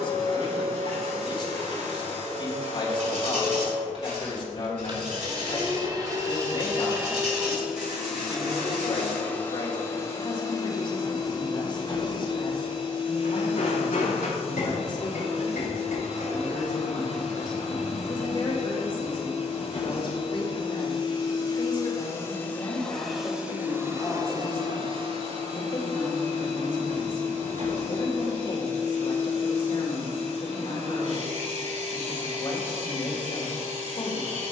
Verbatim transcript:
In place for us, as there is no manifestation, there's then nothing to demonstrate His grace. That's because it's not in that circumstance. In the unbelief, you don't see evidence, and there is no manifestation. It's a very very easy way to read the passage. Please remember, you can only access the meaning of some stuff if the one who means what it says. Even Peter Paul was selected for the ceremony to be unburdened, which is a great in itself. Paul did.